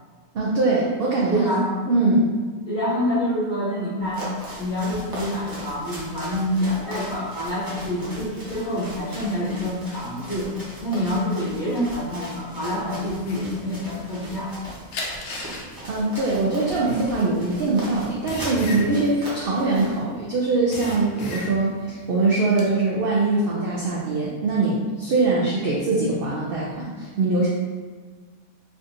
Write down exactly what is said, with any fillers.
啊，对，我感觉，对吧？嗯，然后呢，就是说那你看，你要是自己买房，完了你想贷款还来还去，最最后你还剩下一个房子，那你要是给别人还贷款，还来还去，自己那个特价。嗯，对，我觉得这种说法有一定道理，但是你必须长远考虑，就是像比如说我们说的，就是万一房价下跌，那你虽然是给自己还了贷款，你留下